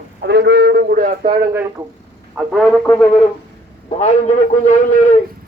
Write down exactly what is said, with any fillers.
അതിനോടും കൂടി അത്താഴം കഴിക്കും. അധ്വാനിക്കുന്നവരും ഭാരം ചുമക്കുന്നവരും